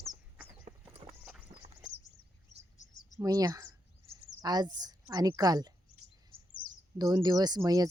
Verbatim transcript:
मैया आज आणि काल दोन दिवस मैया